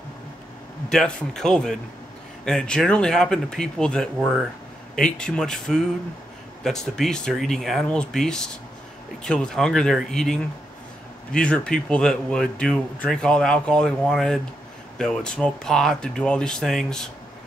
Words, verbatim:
death from COVID, and it generally happened to people that were ate too much food. That's the beast. They're eating animals, beasts. They killed with hunger. They're eating. These were people that would do drink all the alcohol they wanted, that would smoke pot, to do all these things.